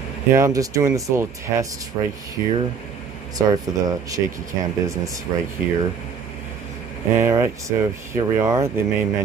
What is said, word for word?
Yeah, I'm just doing this little test right here. Sorry for the shaky cam business right here. Alright, so here we are, the main menu.